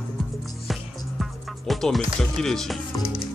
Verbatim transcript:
音めっちゃ綺麗し